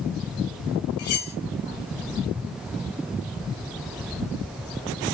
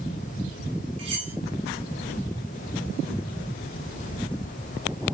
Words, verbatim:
(no speech)